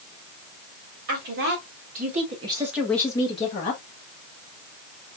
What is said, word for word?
After that, do you think that your sister wishes me to give her up?